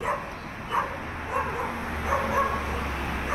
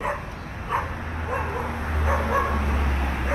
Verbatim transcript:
(no speech)